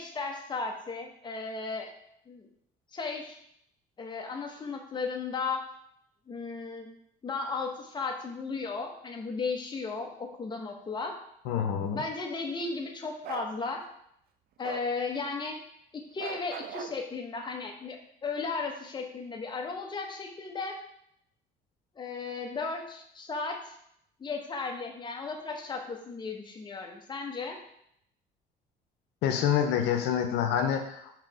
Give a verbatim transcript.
beş ders saati, e, şey e, ana sınıflarında da altı saati buluyor. Hani bu değişiyor okuldan okula. Hı hı. Bence dediğin gibi çok fazla. Ee, yani iki ve iki şeklinde, hani bir öğle arası şeklinde bir ara olacak şekilde e, dört saat yeterli. Yani o da taş çatlasın diye düşünüyorum. Sence? Kesinlikle kesinlikle. Hani